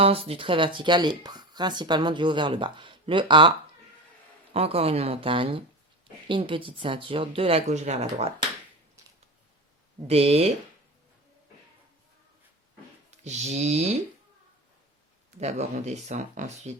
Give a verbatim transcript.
du trait vertical et principalement du haut vers le bas. Le A, encore une montagne, une petite ceinture de la gauche vers la droite. D, J, d'abord on descend, ensuite